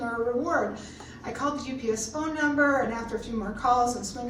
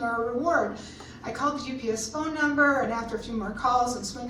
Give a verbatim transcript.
our reward. I called the U P S phone number, and after a few more calls and swing